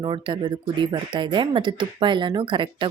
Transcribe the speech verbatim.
ನೋಡ್ತಾ ಇರ್ಬೋದು ಕುದಿ ಬರ್ತಾ ಇದೆ ಮತ್ತು ತುಪ್ಪ ಎಲ್ಲಾನು ಕರೆಕ್ಟ್ ಆಗಿ